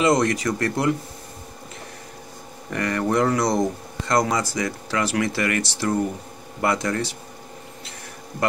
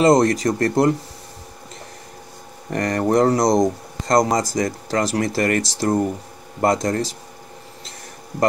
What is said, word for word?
Hello YouTube people. Uh, we all know how much the transmitter reads through batteries, but